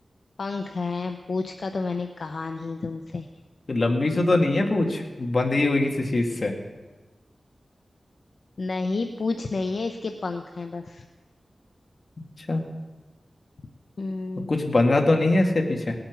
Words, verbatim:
पंख हैं, पूछ का तो मैंने कहा नहीं तुमसे। लंबी सी तो नहीं है पूछ, बंधी हुई किसी चीज से? नहीं, पूछ नहीं है, इसके पंख हैं बस। अच्छा, तो हम्म। कुछ बंधा तो नहीं है इसके पीछे?